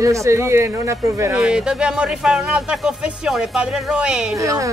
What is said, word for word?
Devo seguire, non approverai. Dobbiamo rifare un'altra confessione, padre Roelio.